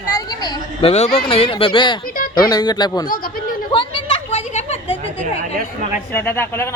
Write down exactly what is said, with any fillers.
बेबे बघ नवीन बेबे नवीन घेतलाय फोन.